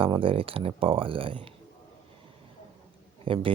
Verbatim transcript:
আমাদের এখানে পাওয়া যায়।